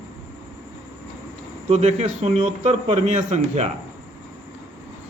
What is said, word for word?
तो देखें शून्योत्तर परमीय संख्या,